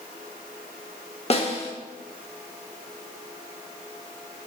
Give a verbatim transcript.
(no speech)